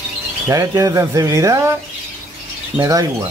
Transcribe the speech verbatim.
Ya que tiene sensibilidad, me da igual.